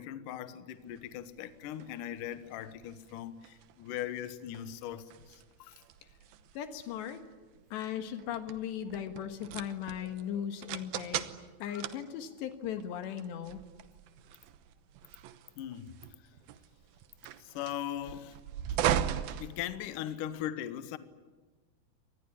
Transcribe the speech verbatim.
different parts of the political spectrum, and I read articles from various news sources. That's smart. I should probably diversify my news intake. I tend to stick with what I know. So it can be uncomfortable.